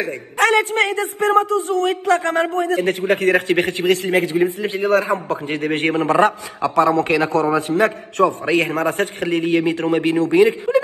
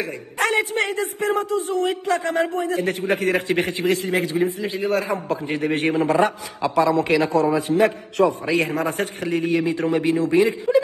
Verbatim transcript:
انا تما اذا سبيرماتوزويد تلاقى مع البويضه انت تقول لها كي داير اختي بخير تبغي تسلمك تقول لي ما تسلمش عليا الله يرحم باك انت دابا جايه من برا ابارامون كاينه كورونا تماك شوف ريح مع راسك خلي لي متر ما بيني وبينك.